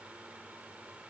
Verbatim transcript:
(no speech)